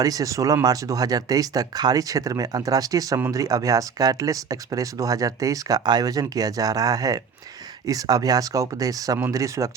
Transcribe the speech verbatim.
जनवरी से सोलह मार्च दो हज़ार तेईस तक खाड़ी क्षेत्र में अंतर्राष्ट्रीय समुद्री अभ्यास कैटलेस एक्सप्रेस दो हज़ार तेईस का आयोजन किया जा रहा है। इस अभ्यास का उद्देश्य समुद्री सुरक्षा